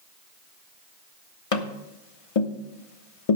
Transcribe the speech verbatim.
(no speech)